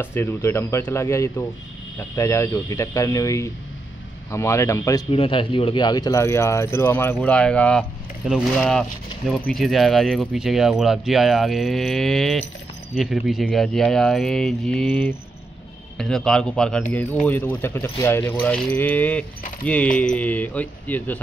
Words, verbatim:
से दूर तो डंपर चला गया। ये तो लगता है ज़्यादा जोर की टक्कर नहीं हुई, हमारा डंपर स्पीड में था इसलिए उड़ के आगे चला गया। चलो हमारा घोड़ा आएगा, चलो घोड़ा देखो पीछे से आएगा, ये को पीछे गया घोड़ा, जी आया आगे, ये फिर पीछे गया, जी आया आगे जी, इसने कार को पार कर दिया। ओ ये तो वो चक्के चक्के आए थे घोड़ा, ये ये ये तो